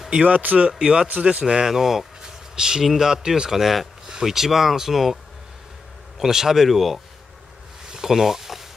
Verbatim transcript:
油圧、油圧ですね、のシリンダーっていうんですかね。これ一番その、このシャベルを、この